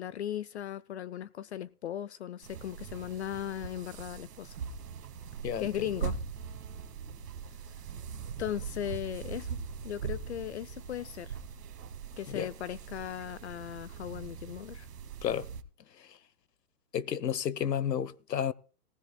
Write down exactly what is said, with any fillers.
la risa por algunas cosas del esposo, no sé, como que se manda embarrada al esposo, Ya que es entiendo. gringo. Entonces, eso, yo creo que ese puede ser, que se Ya, parezca a How I Met Your Mother. claro. Es que no sé qué más me gusta.